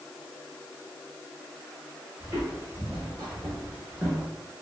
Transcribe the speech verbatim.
(no speech)